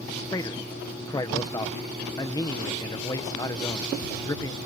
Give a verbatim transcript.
Spiders, cried Rostóv, unmeaningly in a voice not his own, dripping